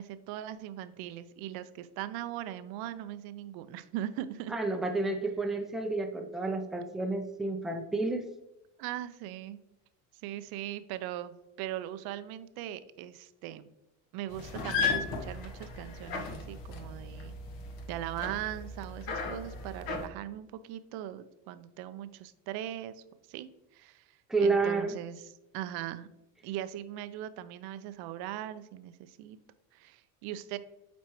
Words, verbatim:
sé todas las infantiles y las que están ahora de moda no me sé ninguna. Ah, no, va a tener que ponerse al día con todas las canciones infantiles. Ah, sí, sí, sí, pero, pero usualmente, este, me gusta también escuchar muchas canciones así como de, de alabanza o esas cosas para relajarme un poquito cuando tengo mucho estrés o así. Claro. Entonces, ajá, y así me ayuda también a veces a orar si necesito. ¿Y usted?